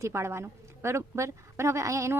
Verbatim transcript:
પાડવાનો, બરાબર. પણ હવે અહીંયા એનું